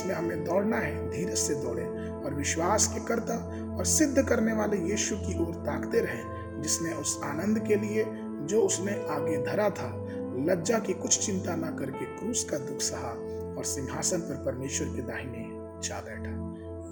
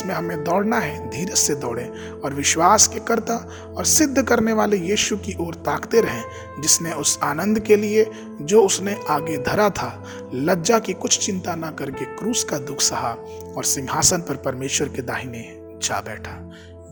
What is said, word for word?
में हमें दौड़ना है, धीरज से दौड़े और विश्वास के कर्ता और सिद्ध करने वाले यीशु की ओर ताकते रहें, जिसने उस आनंद के लिए जो उसने आगे धरा था लज्जा की कुछ चिंता न करके क्रूस का दुख सहा और सिंहासन पर परमेश्वर के दाहिने जा बैठा।